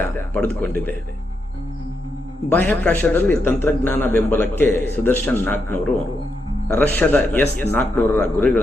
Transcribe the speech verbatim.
ಪಡೆದುಕೊಂಡಿದೆ. ಬಾಹ್ಯಾಕಾಶದಲ್ಲಿ ತಂತ್ರಜ್ಞಾನ ಬೆಂಬಲಕ್ಕೆ ಸುದರ್ಶನ್ ನಾಲ್ಕುನೂರು ರಷ್ಯಾದ ಎಸ್ ನಾಲ್ಕುನೂರರ ಗುರಿಗಳ